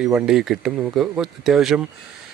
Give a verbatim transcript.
ഈ വണ്ടി കിട്ടും. നമുക്ക് അത്യാവശ്യം